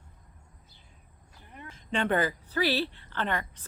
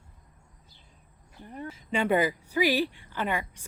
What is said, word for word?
Number three on our